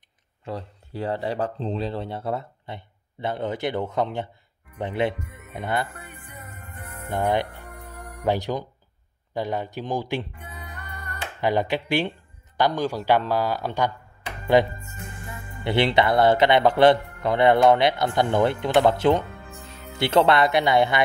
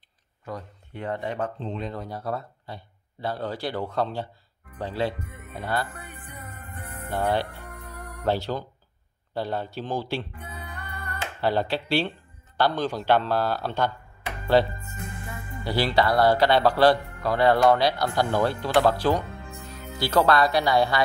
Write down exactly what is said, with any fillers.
Rồi thì đây bật nguồn lên rồi nha các bác. Này, đang ở chế độ không nha. Vặn lên. Đây ha. Đấy. Vặn xuống. Đây là chữ muting hay là cắt tiếng, tám mươi phần trăm âm thanh lên. Thì hiện tại là cái này bật lên, còn đây là low net âm thanh nổi, chúng ta bật xuống. Chỉ có ba cái này, hai